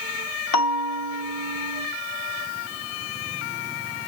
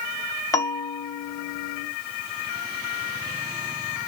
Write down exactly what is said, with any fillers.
(no speech)